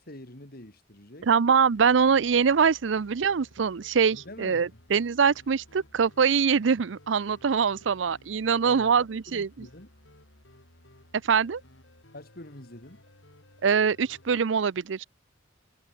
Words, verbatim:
seyrini değiştirecek. Tamam, ben ona yeni başladım biliyor musun? Şey Öyle e, mi? deniz açmıştık, kafayı yedim. Anlatamam sana. Kaç İnanılmaz bir bölüm şeymiş. izledin? Efendim? Kaç bölüm izledin? E, üç bölüm olabilir.